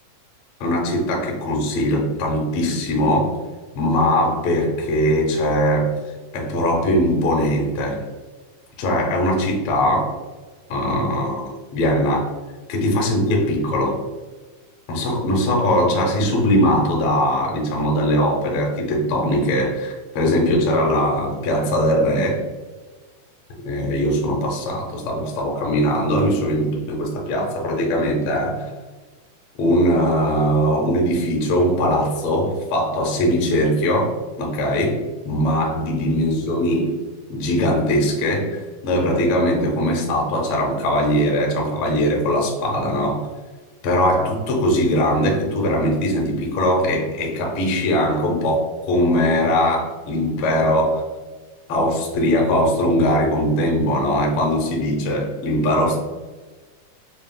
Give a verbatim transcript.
È una città che consiglio tantissimo, ma perché cioè, è proprio imponente. Cioè, è una città, uh, Vienna, che ti fa sentire piccolo. Non so, non so, cioè sei sublimato da, diciamo, dalle opere architettoniche. Per esempio c'era la Piazza del Re, e io sono passato, stavo, stavo camminando e mi sono venuto in questa piazza, praticamente è un, eh, un edificio, un palazzo fatto a semicerchio, ok? Ma di dimensioni gigantesche, dove praticamente come statua c'era un cavaliere, c'è un cavaliere con la spada, no? Però è tutto così grande che tu veramente ti senti piccolo e, e capisci anche un po' com'era l'impero austriaco, austro-ungarico un tempo, no? E quando si dice l'impero